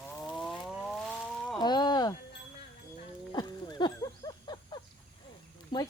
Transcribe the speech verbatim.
เออไม่